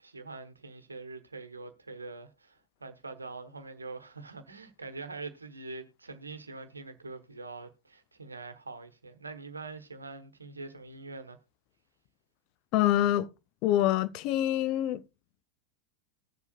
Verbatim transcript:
喜欢听一些日推，给我推的乱七八糟的，后面就感觉还是自己曾经喜欢听的歌比较听起来好一些。那你一般喜欢听一些什么音乐呢？呃，我听